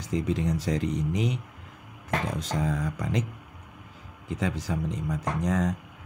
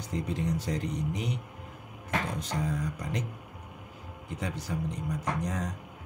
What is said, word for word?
S T B dengan seri ini tidak usah panik, kita bisa menikmatinya